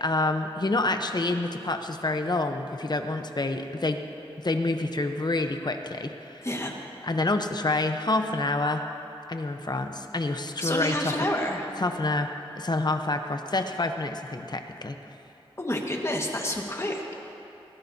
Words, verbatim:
Um, you're not actually in the departures very long if you don't want to be. They they move you through really quickly. Yeah. And then onto the train, half an hour, and you're in France, and you're straight off. So half an hour? It's half an hour. It's on half hour cross. thirty-five minutes, I think, technically. Oh my goodness, that's so quick.